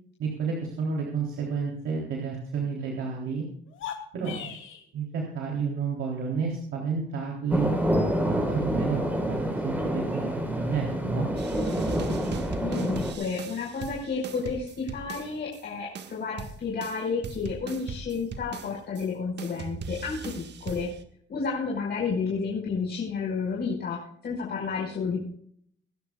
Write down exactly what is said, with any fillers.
di quelle che sono le conseguenze delle azioni legali, però in realtà io non voglio né spaventarle né no? Comunque, una cosa che potresti fare è provare a spiegare che ogni scelta porta delle conseguenze, anche piccole, usando magari degli esempi vicini alla loro vita, senza parlare solo di